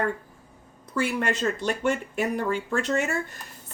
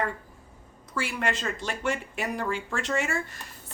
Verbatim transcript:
pre-measured liquid in the refrigerator.